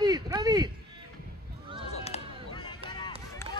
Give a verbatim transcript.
Ravit, Ravit!